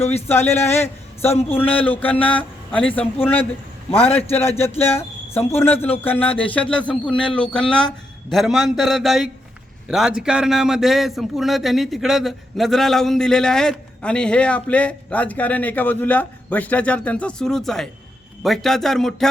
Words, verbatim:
चोवीसचा आलेला आहे. संपूर्ण लोकांना आणि संपूर्ण महाराष्ट्र राज्यातल्या संपूर्णच लोकांना, देशातल्या संपूर्ण लोकांना धर्मांतरदायिक राजकारणामध्ये संपूर्ण त्यांनी तिकडं नजरा लावून दिलेल्या आहेत. आणि हे आपले राजकारण एका बाजूला भ्रष्टाचार त्यांचा सुरूच आहे. भ्रष्टाचार मोठ्या